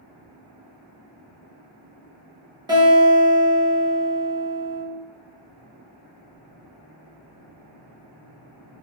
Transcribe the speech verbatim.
(no speech)